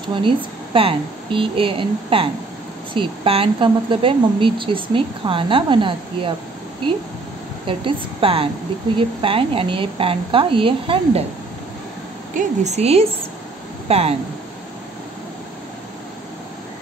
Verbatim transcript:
one is pan, P A N, pan. See, pan का मतलब है मम्मी जिसमें खाना बनाती है आपकी, that is pan. देखो ये pan यानी ये pan का ये handle. Okay, this is pan.